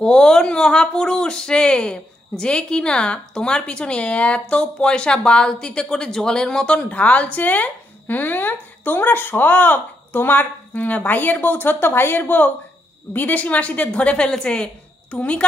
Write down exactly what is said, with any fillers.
কোন মহাপুরুষ সে যে কিনা তোমার পিছনে এত পয়সা বালতিতে করে জলের মতন ঢালছে? হুম তোমরা সব তোমার ভাইয়ের বউ, ছোট্ট ভাইয়ের বউ বিদেশি মাসিদের ধরে ফেলেছে, তুমি